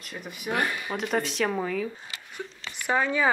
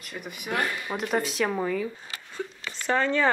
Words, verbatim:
Это все? Вот это все мы. Саня!